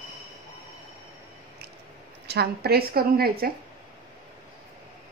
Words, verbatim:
छान प्रेस करून घ्यायचे.